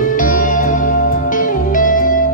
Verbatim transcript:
(no speech)